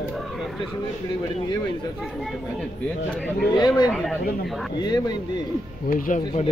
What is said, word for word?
ఏమైంది ఏమైంది